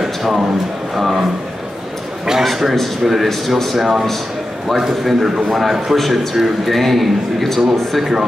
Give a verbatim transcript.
Tone. Um, my experiences with it, it still sounds like the Fender, but when I push it through gain, it gets a little thicker on